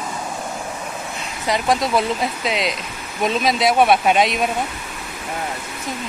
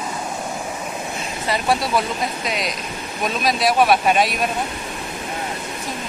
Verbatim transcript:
Saber cuántos volumen, este, volumen de agua bajará ahí, ¿verdad? Sí.